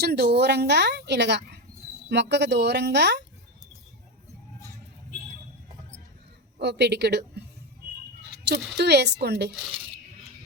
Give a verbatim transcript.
కొంచెం దూరంగా ఇలాగా మొక్కకు దూరంగా ఓ పిడికిడు చుట్టూ వేసుకోండి.